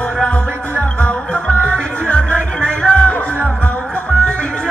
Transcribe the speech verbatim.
เราไม่เชื่อเขาทำไมไม่เชื่อใครที่ไหนแล้วไม่เชื่อเขาทำไม